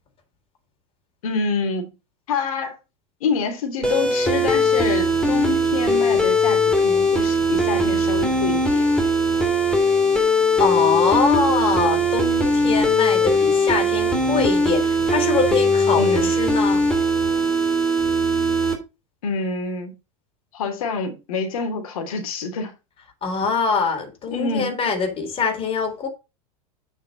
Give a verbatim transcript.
嗯，它一年四季都吃，但是冬天卖的价格可能会是比夏天稍微贵一点。哦，冬天卖的比夏天贵一点，它是不是可以烤着嗯吃呢？嗯，好像没见过烤着吃的。啊，冬天嗯卖的比夏天要贵。